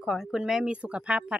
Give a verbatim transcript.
ขอให้คุณแม่มีสุขภาพ